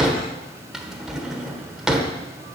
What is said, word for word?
(no speech)